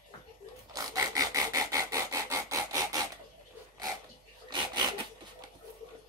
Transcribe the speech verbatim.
(no speech)